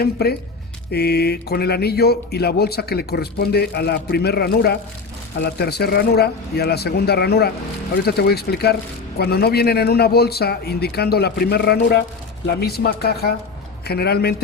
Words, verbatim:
siempre eh, con el anillo y la bolsa que le corresponde a la primera ranura, a la tercera ranura y a la segunda ranura. Ahorita te voy a explicar. Cuando no vienen en una bolsa indicando la primera ranura, la misma caja generalmente